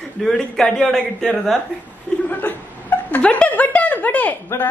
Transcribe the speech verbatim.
ഡ്യൂഡിക്ക് കടിയോടെ കിട്ടിയതാ. ഇവിടെ ഇവിടെ ഇവിടെ ഇവിടെ